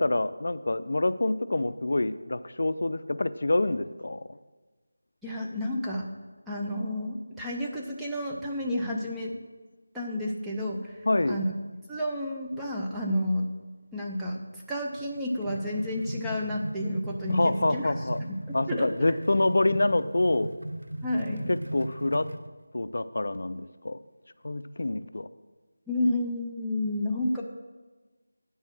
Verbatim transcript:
たら、なんかマラソンとかもすごい楽勝そうですけど、やっぱり違うんですか？いや、なんか、あの、体力づけのために始めたんですけど、はい。あの、結論は、あの、なんか、使う筋肉は全然違うなっていうことに気づははきました。はは。あ、そっか、Z 上りなのと、はい。結構フラットだからなんですか？使う筋肉は。うーん、なんか、